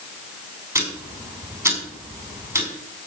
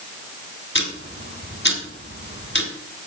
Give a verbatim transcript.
(no speech)